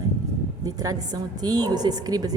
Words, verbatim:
de tradição antiga, os escribas